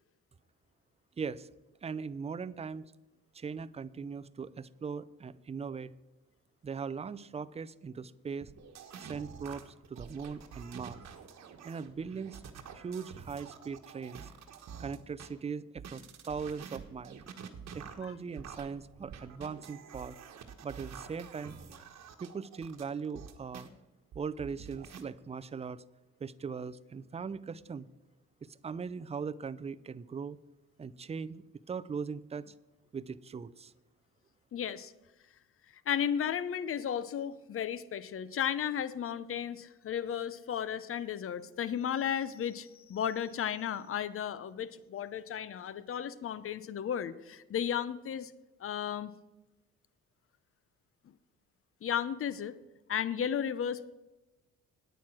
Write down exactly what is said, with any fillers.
Yes, and in modern times, China continues to explore and innovate. They have launched rockets into space, sent probes to the moon and Mars, and are building huge high speed trains, connected cities across thousands of miles. Technology and science are advancing fast, but at the same time, people still value uh, old traditions like martial arts, festivals, and family customs. It's amazing how the country can grow and change without losing touch with its roots. Yes, and environment is also very special. China has mountains, rivers, forests, and deserts. The Himalayas, which border China, are the uh, which border China, are the tallest mountains in the world. The Yangtze, um, Yangtze and Yellow rivers